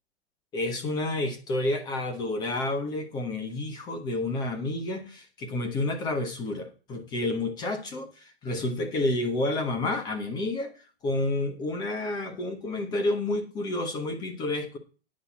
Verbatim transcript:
Es una historia adorable con el hijo de una amiga que cometió una travesura, porque el muchacho resulta que le llegó a la mamá, a mi amiga, con, una, con un comentario muy curioso, muy pintoresco.